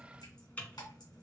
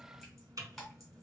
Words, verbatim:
(no speech)